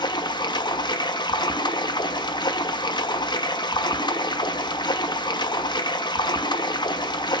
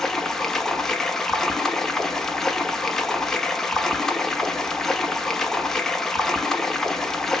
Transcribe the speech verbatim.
(no speech)